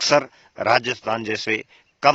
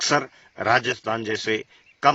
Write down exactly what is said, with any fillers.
अक्सर राजस्थान जैसे